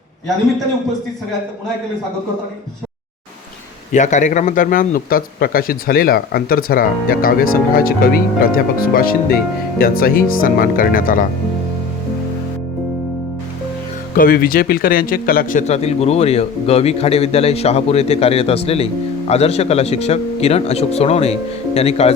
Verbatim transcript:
या निमित्ताने उपस्थित सगळ्यांचं पुन्हा एकदा मी स्वागत करतो। या कार्यक्रमादरम्यान नुकताच प्रकाशित झालेला अंतरझरा या काव्यसंग्रहाचे कवी प्राध्यापक सुभाष शिंदे यांचाही सन्मान करण्यात आला। कवी विजय पिलकर यांचे कलाक्षेत्रातील गुरुवर्य गवी खाडे विद्यालय शहापूर येथे कार्यरत असलेले आदर्श कला शिक्षक किरण अशोक सोनवणे यांनी काळ